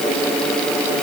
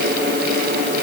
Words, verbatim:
(no speech)